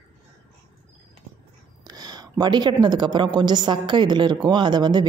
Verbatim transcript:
வடிகட்டினதுக்கப்புறம் கொஞ்சம் சக்கை இதில் இருக்கும், அதை வந்து